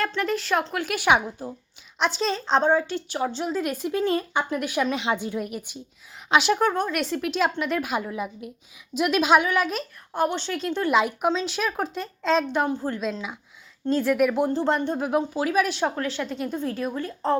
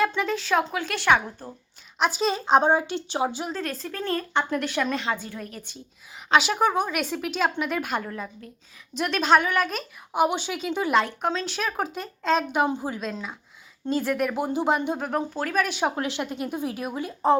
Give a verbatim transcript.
আপনাদের সকলকে স্বাগত। আজকে আবারও একটি চটজলদি রেসিপি নিয়ে আপনাদের সামনে হাজির হয়ে গেছি। আশা করব রেসিপিটি আপনাদের ভালো লাগবে। যদি ভালো লাগে অবশ্যই কিন্তু লাইক কমেন্ট শেয়ার করতে একদম ভুলবেন না। নিজেদের বন্ধু বান্ধব এবং পরিবারের সকলের সাথে কিন্তু ভিডিওগুলি